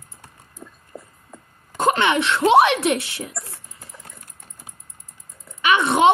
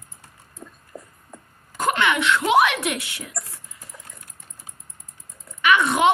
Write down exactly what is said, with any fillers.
Come on, show this shit.